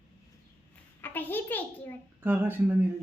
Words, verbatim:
आता हेच आहे की का राशींना नेली